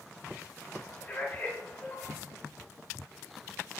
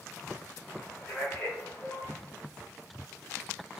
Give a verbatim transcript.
Direct hit.